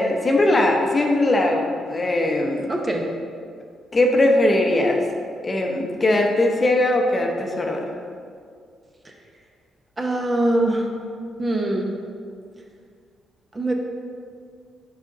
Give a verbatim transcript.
Siempre la, siempre la, eh, ok. ¿Qué preferirías? Eh, ¿Quedarte ciega o quedarte sorda? Ah, uh, hmm. Me,